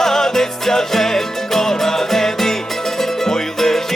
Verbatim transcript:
Стяженько ранений, ой, лежить.